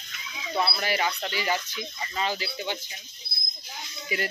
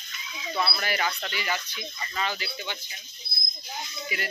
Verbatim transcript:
তো আমরা এই রাস্তা দিয়ে যাচ্ছি, আপনারাও দেখতে পাচ্ছেন। ধীরে